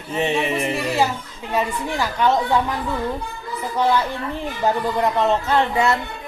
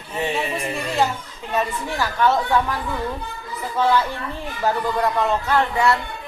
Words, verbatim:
Nah, tinggal ibu sendiri yang tinggal di sini. Nah, kalau zaman dulu sekolah ini baru beberapa lokal dan